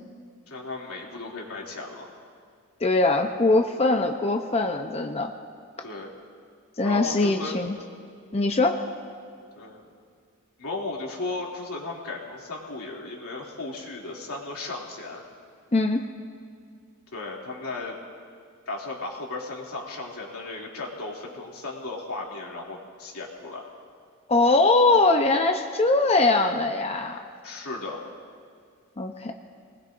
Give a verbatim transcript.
这样他们每一步都可以卖钱了。对呀，过分了，过分了，真的，对，真的是然后之所以，一群。你说对，然后我就说，之所以他们改成三部，也是因为后续的三个上弦，嗯对，他们在打算把后边三个上上弦的这个战斗分成三个画面，然后演出来。哦，原来是这样的呀。是的，OK。